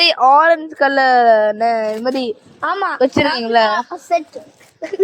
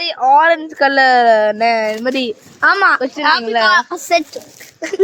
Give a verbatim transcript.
orange colour இது மாதிரி ஆமா வச்சிருக்காங்கல்ல செட்